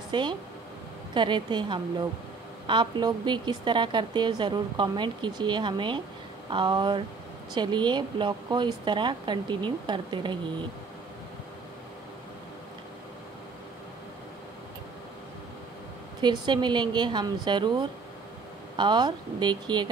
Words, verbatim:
से कर रहे थे हम लोग। आप लोग भी किस तरह करते हो ज़रूर कमेंट कीजिए हमें, और चलिए ब्लॉग को इस तरह कंटिन्यू करते रहिए। फिर से मिलेंगे हम ज़रूर, और देखिएगा